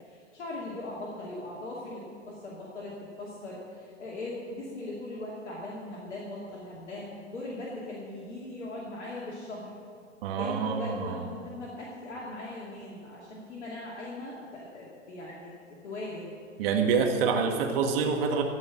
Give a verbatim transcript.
شعري اللي بيقع بطل يقع، ضوافري اللي بتتكسر بطلت تتكسر، آآ آآ جسمي اللي طول الوقت تعبان وهمدان بطل همدان، دور البرد كان بييجي لي يقعد معايا بالشهر، جالي برد آه. لمّا بأكلي قعد معايا يومين، عشان في مناعة قايمة ت ت يعني ت تواجه. يعني بيأثّر على الفترة الصغيرة وفترة